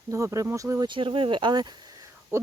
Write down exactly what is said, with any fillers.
Добре, можливо, червивий, але